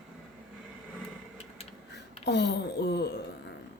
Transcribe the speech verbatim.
어, 어